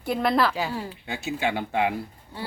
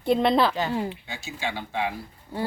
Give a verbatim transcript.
กินมันเนาะ จ้ะ อืม ก็กินกับน้ำตาล